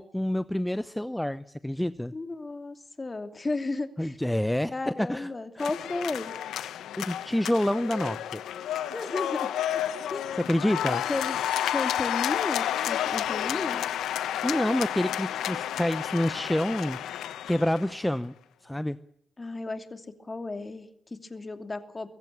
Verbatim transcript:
o meu primeiro celular, você acredita? Nossa! É. Caramba! Qual foi? O tijolão da Nokia. Você acredita? Não, mas aquele que caísse no chão, quebrava o chão, sabe? Ah, eu acho que eu sei qual é. Que tinha o jogo da Copa.